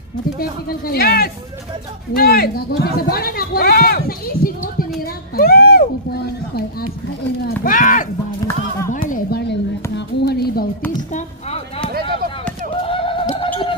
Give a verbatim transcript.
Mati-technical kayo. Yes! Uy, nagawa sa bola na ako sa easy mo, tinirap pa. two points by Aspa. Pass! Ibarle, Ibarle, nakakuha na yung Bautista.